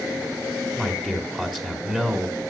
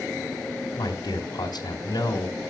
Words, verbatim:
My dear partner, no.